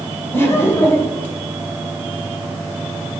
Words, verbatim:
(no speech)